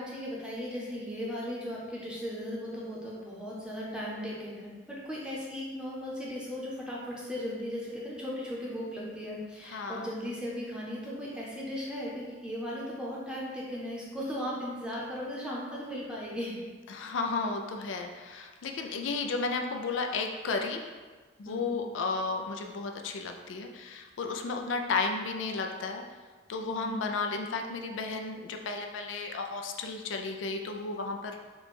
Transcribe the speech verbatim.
अच्छा ये बताइए, जैसे ये वाली जो आपकी डिशेज़ है वो तो वो तो बहुत ज़्यादा टाइम टेकिंग है। बट कोई ऐसी एक नॉर्मल सी डिश हो जो फटाफट से जल्दी, जैसे कहते हैं ना छोटी-छोटी भूख लगती है और हाँ। जल्दी से अभी खानी है, तो कोई ऐसी डिश है? क्योंकि ये वाली तो बहुत टाइम टेकिंग है, इसको तो आप इंतज़ार करोगे तो शाम तक मिल पाएगी। हाँ, हाँ, वो तो है। लेकिन यही जो मैंने आपको बोला एग करी, वो हुँ, अ, मुझे बहुत अच्छी लगती है और उसमें उतना टाइम भी नहीं लगता है। तो वो हम बना ले इनफैक्ट मेरी बहन जब पहले-पहले अ, हॉस्टल चली गई तो वो वहाँ पर